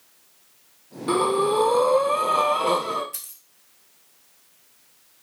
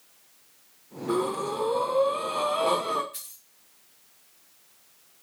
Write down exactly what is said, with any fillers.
(no speech)